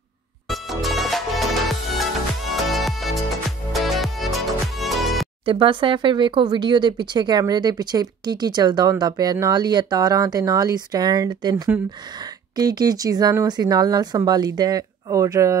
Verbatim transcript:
ते बस है फिर वेखो वीडियो दे पिछे कैमरे दे पिछे की की चलदा हुंदा पिया, नाल ही तारां ते नाल ही स्टैंड ते की की चीज़ां नूं असीं नाल नाल संभाली दा है। और